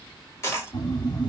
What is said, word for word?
(no speech)